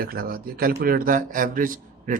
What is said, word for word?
लगा दिया। Calculate the average